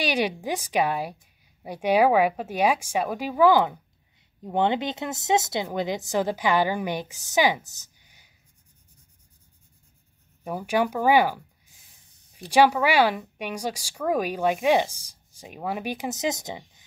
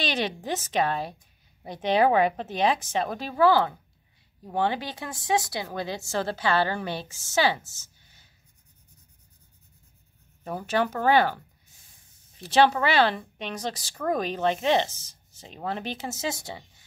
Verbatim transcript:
Created this guy right there where I put the X, that would be wrong. You want to be consistent with it so the pattern makes sense. Don't jump around. If you jump around, things look screwy like this. So you want to be consistent.